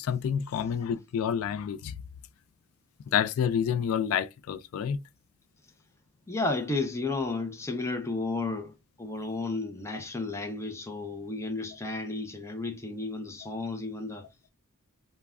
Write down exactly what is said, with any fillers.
something common with your language. That's the reason you all like it also, right? Yeah, it is. You know, it's similar to our our own national language, so we understand each and everything, even the songs, even the